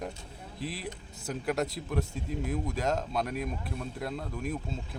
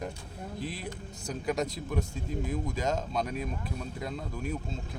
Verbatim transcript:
ही संकटाची परिस्थिती मी उद्या माननीय मुख्यमंत्र्यांना दोन्ही उपमुख्यमंत्री